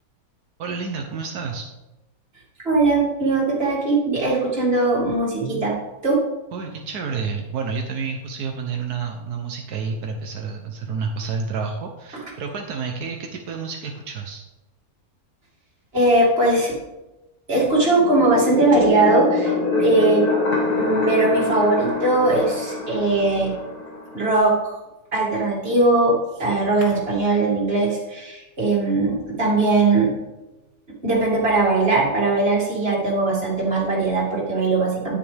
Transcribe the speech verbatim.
Hola Linda, ¿cómo estás? Hola, yo ¿qué tal aquí? Bien, escuchando musiquita. ¿Tú? Uy, qué chévere. Bueno, yo también justo iba a poner una, una música ahí para empezar a hacer unas cosas del trabajo. Pero cuéntame, ¿qué, qué tipo de música escuchas? Eh, pues escucho como bastante variado, eh, pero mi favorito es eh, rock alternativo, eh, rock en español, en inglés. Em, también depende para bailar. Para bailar sí ya tengo bastante más variedad porque bailo básicamente